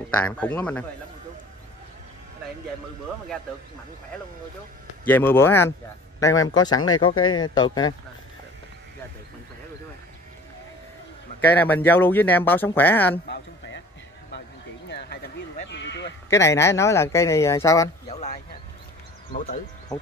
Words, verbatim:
Tàn khủng lắm anh em. Cái này em về mười bữa mà ra tược mạnh khỏe luôn cô chú. Về mười bữa hả anh? Dạ. Đây em có sẵn đây có cái tược này. Ra tược mạnh khỏe cô chú ơi. Cây này mình giao lưu với anh em bao sống khỏe hả anh? Bao sống khỏe. Bao chuyển hai trăm ki lô mét luôn cô chú ơi. Cái này nãy anh nói là cây này sao anh? Dậu lai ha. Mẫu tử.